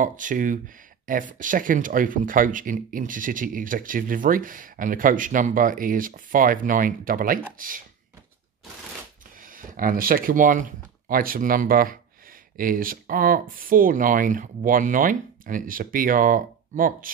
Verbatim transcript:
two F second open coach in Intercity Executive Livery, and the coach number is five nine eight eight. And the second one, item number is R four nine one nine, and it's a B R Mark